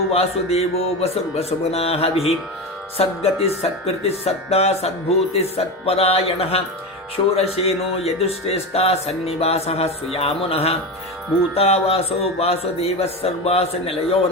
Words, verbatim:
वासुदेवो वसुमनाहविः सद्गति सत्कृति सत्ता सद्भूति सत्परायणः शूरसेनो यदुश्रेष्ठा सन्निवासः सुयामुनः भूतावासो वासुदेवः सर्वासु निलयो